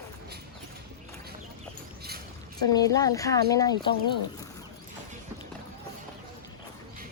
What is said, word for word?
จะมีร้านค้าไม่น่าอยู่ตรงนี้